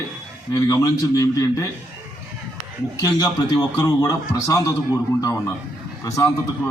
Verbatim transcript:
నేను గమనించింది ఏమిటి అంటే ముఖ్యంగా ప్రతి ఒక్కరూ కూడా ప్రశాంతత కోరుకుంటా ఉన్నారు. ప్రశాంతత